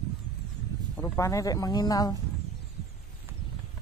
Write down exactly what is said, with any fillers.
Rupane rek menginal.